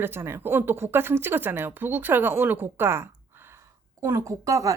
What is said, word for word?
그랬잖아요. 오늘 또 고가 상 찍었잖아요. 부국철강 오늘 고가 오늘 고가가